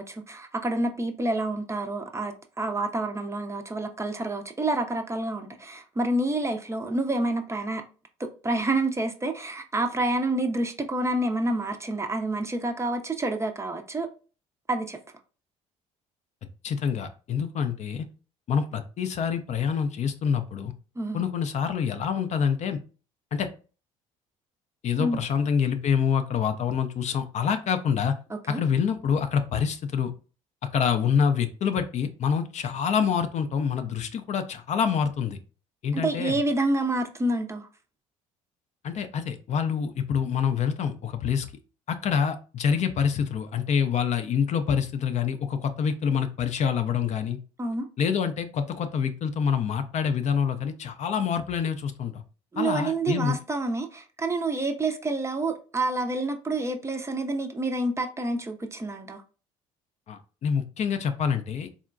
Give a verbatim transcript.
కావచ్చు, అక్కడున్న పీపుల్ ఎలా ఉంటారో, ఆహ్, ఆ వాతావరణంలో గావచ్చు, వాళ్ళ కల్చర్ గావచ్చు, ఇలా రకరకాలుగా ఉంటాయి. మరి నీ లైఫ్‌లో నువ్వేమైనా ప్రయాణ తు ప్రయాణం చేస్తే, ఆ ప్రయాణం నీ దృష్టికోణాన్ని ఏమన్నా మార్చిందా? అది మంచిగా కావచ్చు, చెడుగా కావచ్చు. అది చెప్పు. ఖచ్చితంగా. ఎందుకు అంటే, మనం ప్రతిసారి ప్రయాణం చేస్తున్నప్పుడు హుహు. కొన్ని కొన్ని సార్లు ఎలా ఉంటదంటే, అంటే ఏదో హ్మ్. ప్రశాంతంగా ఎళ్ళిపోయాము, అక్కడ వాతావరణం చూసాం అలా కాకుండా, ఓకే. అక్కడ వెళ్ళినప్పుడు అక్కడ పరిస్థితులు, అక్కడ ఉన్న వ్యక్తులు బట్టి మనం చాలా మారుతుంటాం. మన దృష్టి కూడా చాలా మారుతుంది. అంటే ఏంటంటే ఏ విధంగా మారుతుందంటావు? అంటే అదే. వాళ్ళు ఇప్పుడు మనం వెళ్తాం ఒక ప్లేస్‌కి. అక్కడ జరిగే పరిస్థితులు అంటే వాళ్ళ ఇంట్లో పరిస్థితులు గాని, ఒక కొత్త వ్యక్తులు మనకు పరిచయాలవ్వడం గాని, అవును. లేదు అంటే కొత్త కొత్త వ్యక్తులతో మనం మాట్లాడే విధానంలో కానీ చాలా మార్పులనేవి చూస్తుంటాం. అలా నువ్వనింది నేను వాస్తవమే. కానీ నువ్వు ఏ ప్లేస్‌కెళ్ళావు? అలా వెళ్ళినప్పుడు ఏ ప్లేస్ అనేది నీకు మీద ఇంపాక్ట్ అనేది చూపిచ్చిందంటావు? ఆ! నేను ముఖ్యంగా చెప్పాలంటే